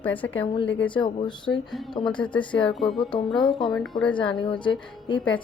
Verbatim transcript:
প্যাঁচা কেমন লেগেছে অবশ্যই তোমাদের সাথে শেয়ার করব। তোমরাও কমেন্ট করে জানিও যে এই প্যাঁচা